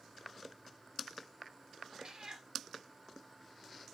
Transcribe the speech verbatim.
(no speech)